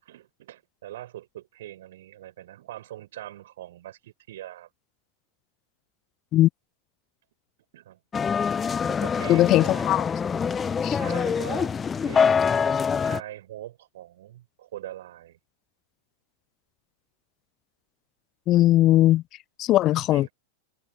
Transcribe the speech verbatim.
แต่ล่าสุดฝึกเพลงอะไรอะไรไปนะความทรงจำของมัสคิเทียครับดูเป็นเพลงเศร้าๆไอโฮปของโคดาไลอืมส่วนของ